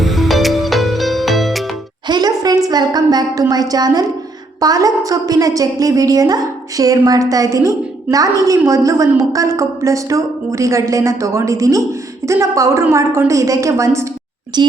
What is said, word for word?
Hello friends, welcome back to my channel. ಪಾಲಕ್ ಸೊಪ್ಪಿನ ಚಕ್ಲಿ ವಿಡಿಯೋನ share ಮಾಡ್ತಾ ಇದ್ದೀನಿ. ನಾನಿಲ್ಲಿ ಮೊದಲು ಒಂದು ಮುಕ್ಕಾಲು ಕಪ್ಲಷ್ಟು ಉರಿಗಡಲೆನ ತೊಗೊಂಡಿದ್ದೀನಿ. ಇದನ್ನು ಪೌಡ್ರ್ ಮಾಡಿಕೊಂಡು ಇದಕ್ಕೆ ಒಂದು ಜೀ